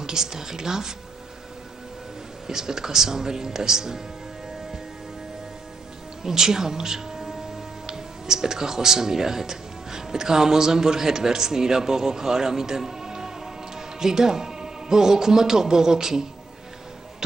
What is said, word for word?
Ինքս տեղի լավ։ Ես պետք է Սամվելին տեսնեմ։ Ինչի համար։ Ես պետք է խոսեմ իր հետ։ Պետք է համոզեմ, որ հետ վերցնի իր բողոքը Արամի դեմ։ Լիդա, բողոքումը թող բողոքի։